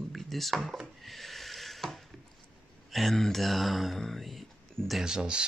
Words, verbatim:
be this way. And uh, there's also